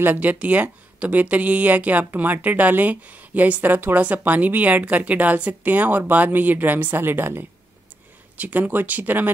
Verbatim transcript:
लग जाती है तो बेहतर यही है कि आप टमाटर डालें या इस तरह थोड़ा सा पानी भी ऐड करके डाल सकते हैं और बाद में ये ड्राई मसाले डालें। चिकन को अच्छी तरह मैं